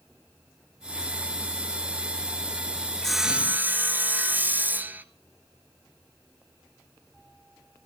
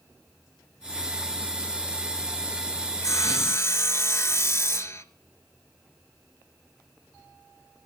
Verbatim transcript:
(no speech)